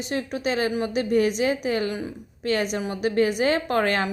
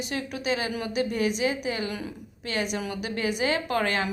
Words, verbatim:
কিছু একটু তেলের মধ্যে ভেজে তেল পেঁয়াজের মধ্যে ভেজে পরে আমি